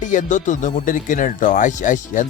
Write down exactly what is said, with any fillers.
കുട്ടി എന്തോ തിന്നുകൊണ്ടിരിക്കുന്നുണ്ട് കേട്ടോ. അശ് അശ്